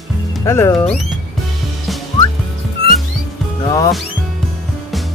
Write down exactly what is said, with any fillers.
Hello. No.